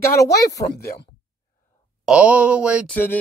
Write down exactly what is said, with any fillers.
got away from them all the way to the